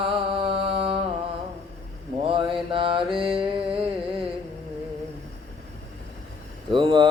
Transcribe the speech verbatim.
ময়না রে তোমার